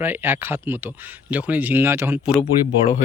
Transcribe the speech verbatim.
প্রায় এক হাত মতো। যখন এই ঝিঙ্গা যখন পুরোপুরি বড় হয়ে